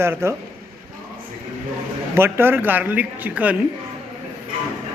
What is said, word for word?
पदार्थ butter garlic chicken